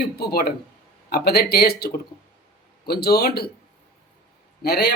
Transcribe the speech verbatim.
உப்பு போடணும், அப்போ தான் டேஸ்ட்டு கொடுக்கும். கொஞ்சோண்டு நிறைய